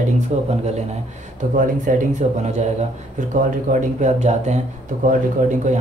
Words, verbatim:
Settings को open कर लेना है। तो कॉलिंग सेटिंग से ओपन हो जाएगा। फिर कॉल रिकॉर्डिंग पे आप जाते हैं तो कॉल रिकॉर्डिंग को